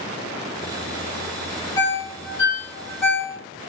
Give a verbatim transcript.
(no speech)